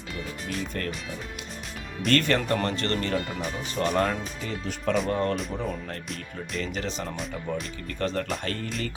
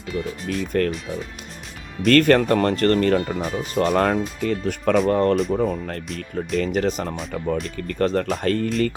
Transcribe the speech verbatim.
ఇదిగో బీఫే వెళ్తారు. బీఫ్ ఎంత మంచిదో మీరు అంటున్నారు. సో అలాంటి దుష్ప్రభావాలు కూడా ఉన్నాయి బీట్లో, డేంజరస్ అనమాట బాడీకి, బికాజ్ అట్లా హైలీ